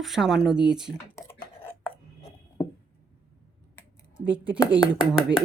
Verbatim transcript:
সামান্য দিয়েছি। দেখতে ঠিক এইরকম হবে।